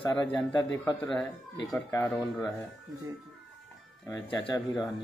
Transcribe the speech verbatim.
सारा जनता देखत रहे एकर का रोल रहे जी चाचा भी रहनी।